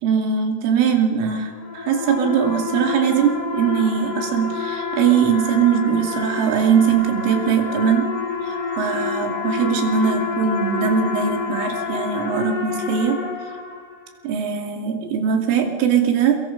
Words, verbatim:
آآ تمام، آه، حاسة برضه هو الصراحة لازم، لإن أصلًا أي إنسان مش بيقول الصراحة أو أي إنسان كدّاب لا يؤتمن، وما احبش إن أنا أكون ده من دايرة معارفي يعني أو أقرب ناس ليّا. آآ الوفاء كده، كده